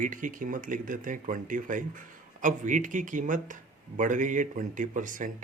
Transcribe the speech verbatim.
Wheat की कीमत लिख देते हैं ट्वेंटी फाइव। अब वीट की कीमत बढ़ गई है ट्वेंटी परसेंट,